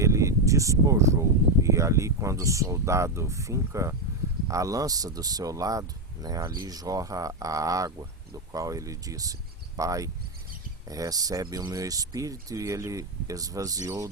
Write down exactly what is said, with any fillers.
ele despojou. E ali, quando o soldado finca a lança do seu lado, né, ali jorra a água, do qual ele disse: Pai, recebe o meu espírito, e ele esvaziou